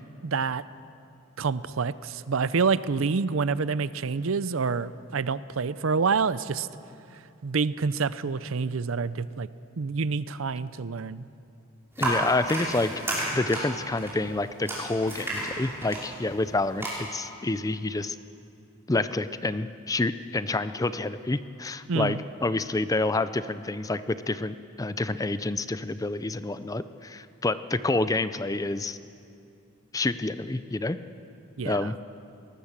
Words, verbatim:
that complex, but I feel like League, whenever they make changes, or I don't play it for a while, it's just big conceptual changes that are diff- like you need time to learn. Yeah, I think it's like the difference kind of being like the core gameplay. Like, yeah, with Valorant, it's easy. You just left click and shoot and try and kill the enemy. Mm. Like, obviously, they all have different things, like with different uh, different agents, different abilities and whatnot. But the core gameplay is shoot the enemy, you know? Yeah. Um,